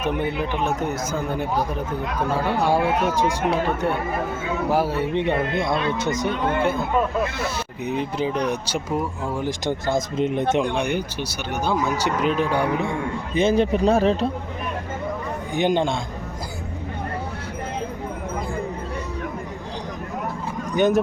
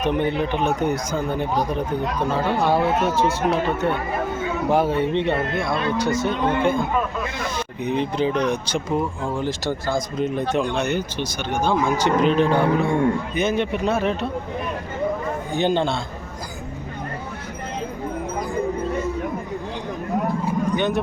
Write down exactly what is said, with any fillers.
తొమ్మిది లీటర్లు అయితే ఇస్తుందని బ్రదర్ అయితే చెప్తున్నాడు. ఆవు అయితే చూసుకున్నట్టయితే బాగా హెవీగా ఉంది. ఆవు వచ్చేసి okay heavy breed HF Holstein cross బ్రీడ్లు అయితే ఉన్నాయి. చూసారు కదా మంచి బ్రీడెడ్ ఆవులు. ఏం చెప్పినా రేటు ఏంటన్నా ఏం